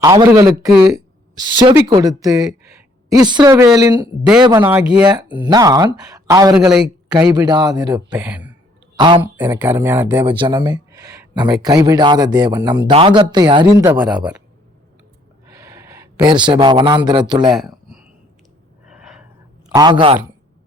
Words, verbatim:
அவர்களுக்கு செவி கொடுத்து இஸ்ரவேலின் தேவனாகிய நான் அவர்களை கைவிடாதிருப்பேன். ஆம், எனக்கு அருமையான தேவ ஜனமே, நம்மை கைவிடாத தேவன், நம் தாகத்தை அறிந்தவர் அவர். பெயர்செபா வனாந்திரத்துல ஆகார்